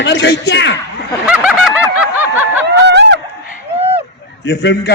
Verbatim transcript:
F M का